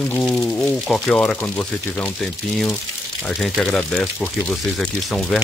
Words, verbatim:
ou qualquer hora quando você tiver um tempinho. A gente agradece porque vocês aqui são verdadeiros.